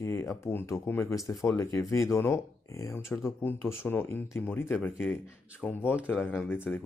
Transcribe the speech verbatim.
che appunto come queste folle che vedono e a un certo punto sono intimorite perché sconvolte dalla grandezza di